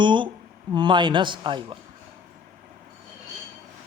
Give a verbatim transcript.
To minus I one.